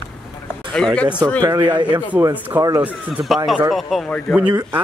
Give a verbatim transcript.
Alright guys, so apparently I influenced Carlos into buying Gar- Oh my god. When you